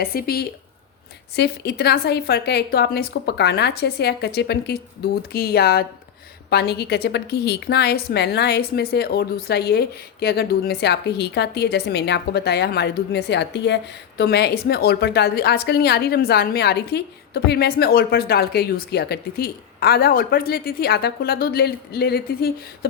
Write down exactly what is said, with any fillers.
Recipe सिर्फ इतना सा ही फ़र्क है, एक तो आपने इसको पकाना अच्छे से है, कच्चेपन की दूध की या पानी की कच्चेपन की हीक ना आए, स्मेल ना आए इसमें से। और दूसरा ये कि अगर दूध में से आपके हीक आती है, जैसे मैंने आपको बताया हमारे दूध में से आती है, तो मैं इसमें ऑल पर्स डाल दी। आजकल नहीं आ रही, रमज़ान में आ रही थी तो फिर मैं इसमें ऑल पर्स डाल के यूज़ किया करती थी। आधा ऑल पर्स लेती थी, आधा खुला दूध ले ले लेती थी, तो